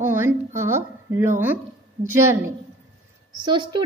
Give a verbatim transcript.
on a long journey. So students,